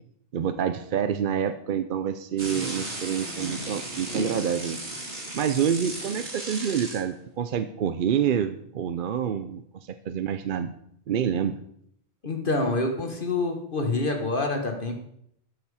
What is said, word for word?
Eu vou estar de férias na época, então vai ser uma experiência muito, muito agradável. Mas hoje, como é que tá teu joelho, cara? Tu consegue correr ou não? Não consegue fazer mais nada? Nem lembro. Então, eu consigo correr agora, tá bem.